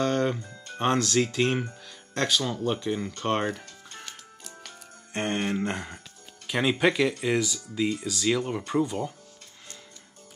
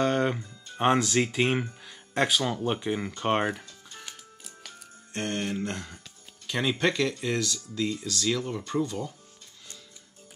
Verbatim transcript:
Uh, on Z-Team, excellent looking card. And Kenny Pickett is the Zeal of Approval.